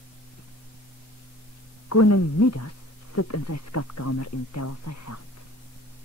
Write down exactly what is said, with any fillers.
Koning Midas sit in sy skatkamer en tel sy geld.